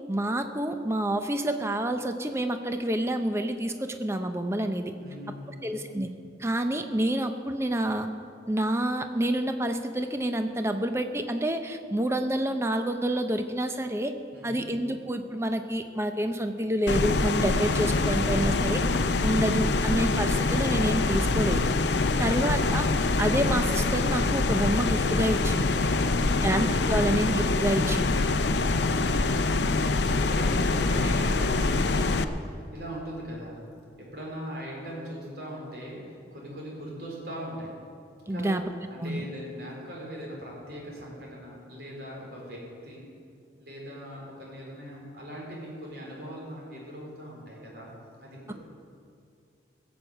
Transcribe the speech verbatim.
మాకు మా ఆఫీస్‌లో కావాల్సొచ్చి మేమక్కడికి వెళ్ళాము. వెళ్లి తీసుకొచ్చుకున్నాము ఆ బొమ్మలనేది. అప్పుడు తెలిసింది. కానీ నేనప్పుడు నేనా నా నేనున్న పరిస్థితులకి నేనంత డబ్బులు పెట్టి అంటే మూడొందల్లో, నాలుగొందల్లో దొరికినా సరే, అది ఎందుకు ఇప్పుడు మనకి మనకేం సొంతిల్లు లేదు. మనం డెకరేట్ చేసుకోవడానికైనా సరే ఉండదు అనే పరిస్థితిలో నేనేం తీసుకోలేదు. తర్వాత అదే మా సిస్టర్ నాకు ఒక బొమ్మ గిఫ్ట్‌గా ఇచ్చింది. డాన్స్ వాళ్ళని గిఫ్ట్‌గా ఇచ్చింది. ఇలా ఉంటుంది కదా! ఎప్పుడన్నా ఆ ఐటెమ్ చూస్తా ఉంటే కొన్ని కొన్ని గుర్తొస్తా ఉంటాయి. కదా! జ్ఞాపకాలు. అంటే అవును. ఏదైనా జ్ఞాపకాలుగా ఏదైనా ప్రత్యేక సంఘటన, లేదా ఒక వ్యక్తి, లేదా ఒక నిర్ణయం అలాంటివి కొన్ని అనుభవాలు మనకు ఎదురవుతా ఉంటాయి కదా! అది